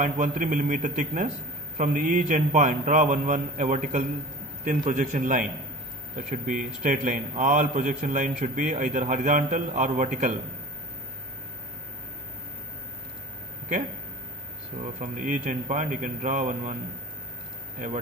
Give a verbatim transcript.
zero point one three millimeter thickness. From the each endpoint, draw one one a vertical thin projection line. That should be straight line. All projection lines should be either horizontal or vertical. Okay. So from the each endpoint, you can draw one one a vertical